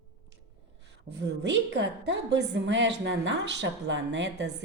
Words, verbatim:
Велика та безмежна наша планета Земля.